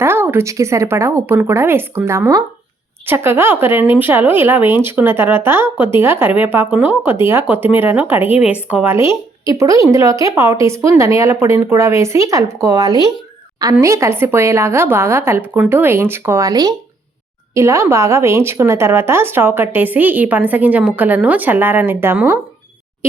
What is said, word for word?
తర్వాత రుచికి సరిపడా ఉప్పును కూడా వేసుకుందాము. చక్కగా ఒక రెండు నిమిషాలు ఇలా వేయించుకున్న తర్వాత కొద్దిగా కరివేపాకును కొద్దిగా కొత్తిమీరను కడిగి వేసుకోవాలి. ఇప్పుడు ఇందులోకే పావు టీ స్పూన్ ధనియాల పొడిని కూడా వేసి కలుపుకోవాలి. అన్నీ కలిసిపోయేలాగా బాగా కలుపుకుంటూ వేయించుకోవాలి. ఇలా బాగా వేయించుకున్న తర్వాత స్టవ్ కట్టేసి ఈ పనసగింజ ముక్కలను చల్లారనిద్దాము.